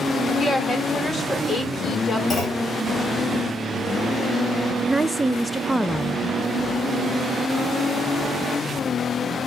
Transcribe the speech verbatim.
We are headquarters for A P W. Nice seeing Mister Carlisle.